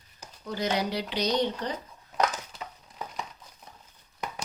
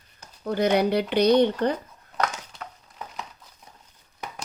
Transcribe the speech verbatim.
ஒரு ரெண்டு ட்ரே இருக்குது.